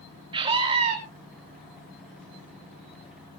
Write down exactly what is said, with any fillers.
(no speech)